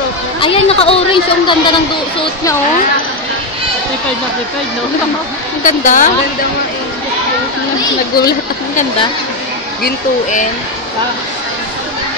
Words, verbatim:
Ayan, naka-orange. Ang ganda ng suot niya, oh. Prepared na prepared, no? Ang ganda. Ang ganda mo, eh. Nagulat. Ang ganda. Gintuin.